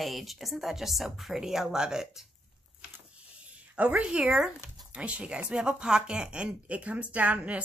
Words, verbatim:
page. Isn't that just so pretty? I love it. Over here, let me show you guys. We have a pocket, and it comes down in a